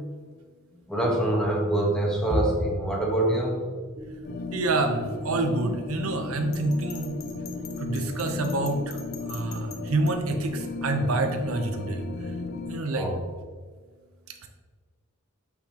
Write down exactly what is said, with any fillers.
Good afternoon, I'm good. Thanks for asking. What about you? Yeah, all good. You know, I'm thinking to discuss about uh, human ethics and biotechnology today. You know, like Oh,